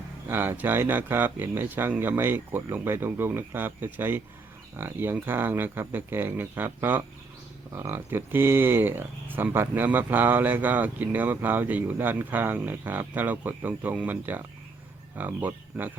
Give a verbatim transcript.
อ่าใช้นะครับเห็นไหมช่างยังไม่กดลงไปตรงๆนะครับจะใช้เอียงข้างนะครับตะแคงนะครับเพราะจุดที่สัมผัสเนื้อมะพร้าวแล้วก็กินเนื้อมะพร้าวจะอยู่ด้านข้างนะครับถ้าเรากดตรงๆมันจะบดนะครับ